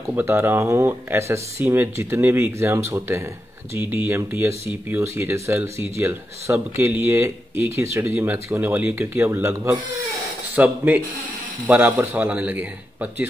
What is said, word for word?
आपको बता रहा हूँ एसएससी में जितने भी एग्ज़ाम्स होते हैं, GD, MTS, CPO, CHSL, CGL, सब के लिए एक ही स्ट्रेटजी मैथ्स की होने वाली है, क्योंकि अब लगभग सब में बराबर सवाल आने लगे हैं। पच्चीस